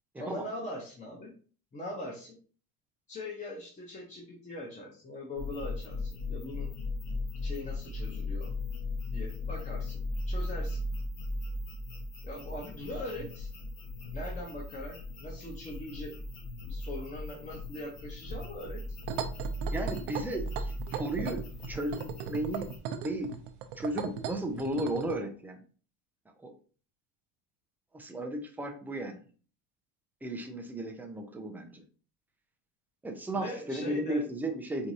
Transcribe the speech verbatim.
Ama ne Yapamam. yaparsın abi? Ne yaparsın? Şey ya işte ChatGPT'yi açarsın ya Google'ı açarsın. Ya bunun şey nasıl çözülüyor diye bakarsın. Çözersin. Ya abi bunu öğret. Nereden bakarak nasıl çözülecek soruna nasıl yaklaşacağımı öğret. Yani bize soruyu çözmeyi değil, çözüm nasıl bulunur onu öğret yani. yani o asıl aradaki fark bu yani. Erişilmesi gereken nokta bu bence. Evet, sınav sistemi benim değiştirecek bir şey değil.